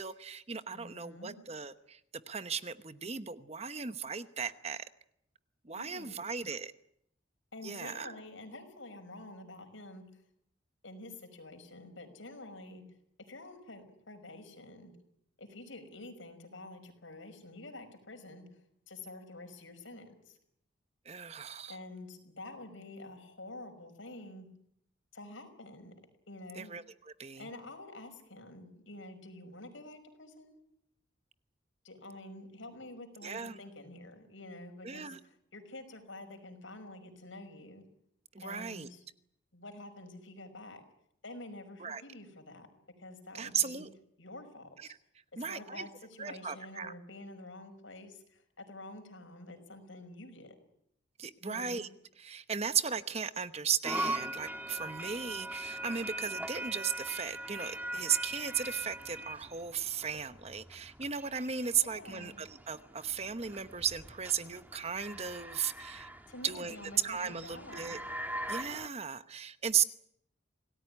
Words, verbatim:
you know, I don't know what Mhm. the the punishment would be, but why invite that? Why Right. invite it? And Yeah. generally and hopefully I'm wrong about him in his situation, but generally, if you're on po probation, if you do anything to violate your probation, you go back to prison to serve the rest of your sentence. Ugh. And that would be a horrible thing to happen, you It know? really would be. And I would ask him, you know, "Do you wanna go back to prison?" D I mean, help me with the way you're Yeah. thinking here, you know, Yeah. because your kids are glad they can finally get to know you, and Right. what happens if you go back? They may never forgive Right. you for that because that would be Absolute your fault. It's not Right, a maybe bad the grandfather situation now. or being in the wrong place at the wrong time, it's something you did, Y you right, know? and that's what I can't understand, like, for me, I mean, because it didn't just affect, you know, his kids, it affected our whole family. You know what I mean? It's like when Right. a a a family member's in prison, you're kind of To me, it's doing not the a good time a little time. bit Yeah, and s